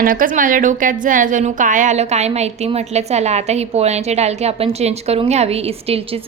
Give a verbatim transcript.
अचानकच माझ्या डोक्यात जणू काय आलं काय माहिती, म्हटलं चला आता ही पोळ्यांची डालकी आपण चेंज करून घ्यावी, स्टीलचीच